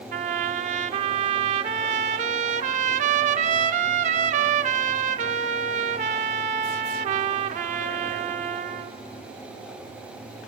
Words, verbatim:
(no speech)